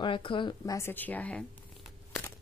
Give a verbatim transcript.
Oracle message किया है।